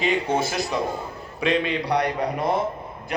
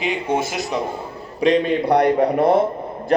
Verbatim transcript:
की कोशिश करो। प्रेमी भाई बहनों,